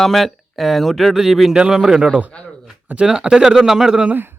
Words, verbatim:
അമ്മ നൂറ്റി എട്ട് ജി ബി ഇൻറ്റേർണൽ മെമ്മറി ഉണ്ട് കേട്ടോ. അച്ഛന് അച്ഛൻ എടുത്തോണ്ട് അമ്മ എടുത്തോണ്ട് വന്നേ.